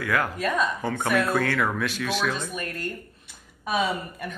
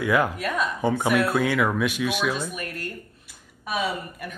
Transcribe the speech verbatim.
Yeah. Yeah. Homecoming so, queen or Miss U C L A. Gorgeous lady. Um, and her